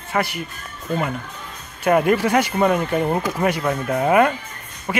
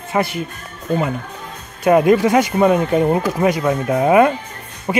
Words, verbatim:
사십오만 원. 자, 내일부터 사십구만 원이니까 오늘 꼭 구매하시기 바랍니다. 오케이.